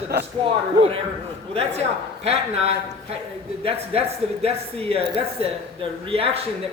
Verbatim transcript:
the squad or whatever. Well, that's how Pat and I. That's that's the that's the uh, that's the the reaction that